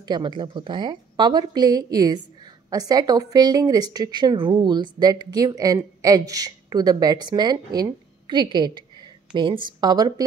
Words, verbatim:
क्या मतलब होता है? Power play is a set of fielding restriction rules that give an as to the batsman in cricket. Means power play